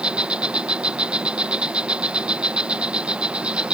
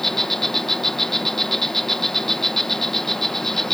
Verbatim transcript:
(no speech)